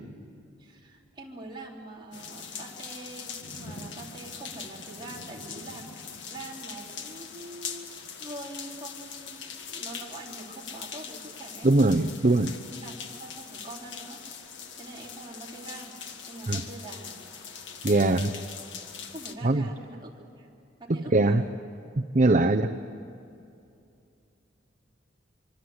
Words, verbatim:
Em mới làm uh, pate mà là pate không phải là từ gan, tại vì là gan nó cũng hơi không, nó nó ảnh hưởng không quá tốt với sức khỏe. Đúng rồi, đúng rồi. Con ăn nữa, cho nên em không làm pate gan, em làm pate gà. Gà. Không phải gà, gà, ức gà, nghe lạ vậy.